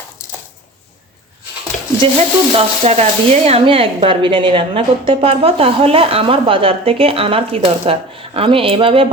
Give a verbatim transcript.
যেহেতু দশ টাকা দিয়েই আমি একবার বিরিয়ানি রান্না করতে পারবো, তাহলে আমার বাজার থেকে আনার কি দরকার। আমি এভাবে